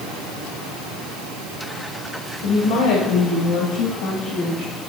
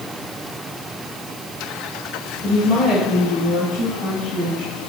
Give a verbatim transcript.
You might have been one, two punches.